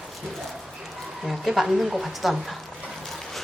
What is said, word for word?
꽤 많이 넣은 것 같지도 않다.